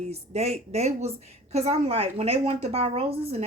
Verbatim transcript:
They they was, because I'm like, when they wanted to buy roses and